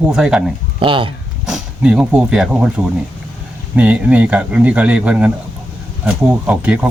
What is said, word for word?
ปูใส่กันนี่อ่านี่ของปูแปดของคนศูนย์นี่นี่นี่กับนี่ก็เลขเพิ่นกันปูเอาเกียรติ